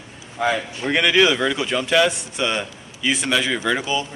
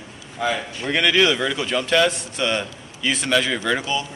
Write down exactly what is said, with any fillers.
Alright, we're going to do the vertical jump test. It's a, used to measure your vertical.